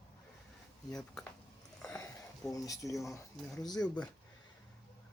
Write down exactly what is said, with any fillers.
Я б повністю його не грузив би.